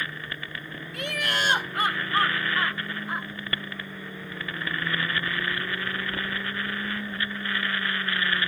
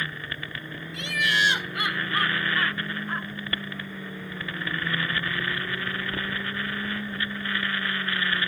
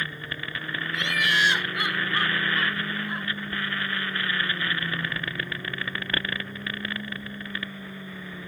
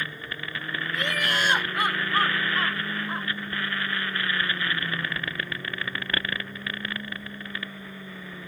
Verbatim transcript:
(no speech)